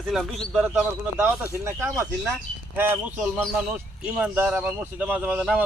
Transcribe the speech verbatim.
ছিলাম বিশুদ্ধবারে তো আমার কোনো দাওয়াত আছিল না, কাম আছিল না। হ্যাঁ মুসলমান মানুষ ইমানদার, আমার মসজিদে মাঝে মাঝে নামাজ